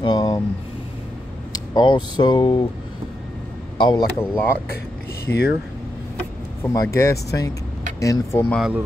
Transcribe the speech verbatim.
Um, also, I would like a lock here for my gas tank and for my little